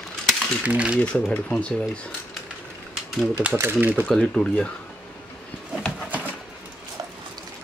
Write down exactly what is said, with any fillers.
इसमें ये सब हेडफोन से गाइस, मेरे को तो पता भी नहीं, तो कल ही टूट गया।